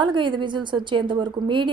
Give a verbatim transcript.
నాలుగు ఐదు విజిల్స్ వచ్చేంత వరకు మీడియం